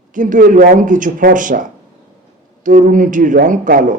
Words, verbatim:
কিন্তু এর রং কিছু ফর্সা। তরুণীটির রং কালো।